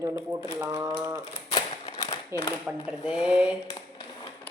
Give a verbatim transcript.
ஒன்று போட்டுடலாம். என்ன பண்ணுறது?